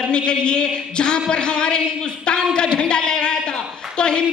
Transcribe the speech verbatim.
करने के लिए जहां पर हमारे हिंदुस्तान का झंडा लहराया था तो